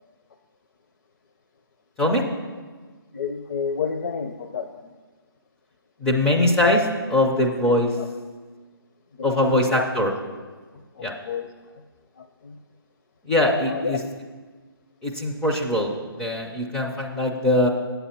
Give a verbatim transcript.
Tell me Uh, uh, what is the name of that one? the many sides of the voice Of the of a many voice sides actor. of Yeah, voice acting. yeah. Uh, It is. yeah. It's in Portugal. Then you can find like the